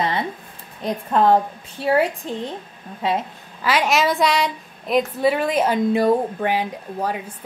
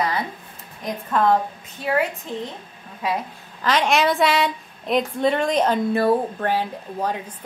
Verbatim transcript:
It's called Purity, okay? On Amazon, it's literally a no-brand water dispenser.